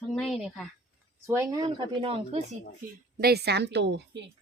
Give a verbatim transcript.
ข้างในเนี่ยค่ะสวยงามค่ะพี่น้องคือสิได้สามตัว